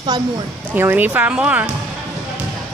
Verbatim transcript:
Five more. You only need five more.